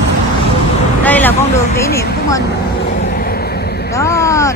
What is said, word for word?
Đây là con đường kỷ niệm của mình. Đó,